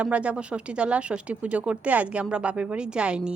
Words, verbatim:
আমরা যাব ষষ্ঠীতলা ষষ্ঠী পুজো করতে। আজকে আমরা বাপের বাড়ি যাইনি।